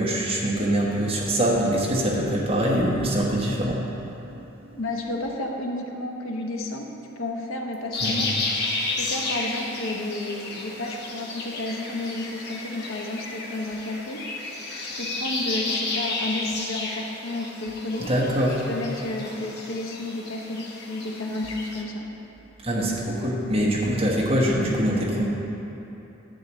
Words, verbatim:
Je, je me connais un peu sur ça, donc est-ce que c'est à peu près pareil ou c'est un peu différent? Bah, tu ne dois pas faire uniquement que du dessin, tu peux en faire, mais pas seulement. Tu peux faire par exemple des, des pages pour raconter ta vie, comme par exemple c'était comme un carton. Tu peux prendre de, je sais pas, un dessin, un carton, tu peux le coller. D'accord. Tu peux mettre euh, des, des dessins, des cafés, des peintures, comme ça. Ah, mais c'est trop cool. Mais du coup, tu as fait quoi du coup dans tes